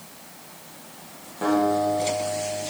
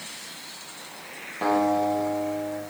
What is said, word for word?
(no speech)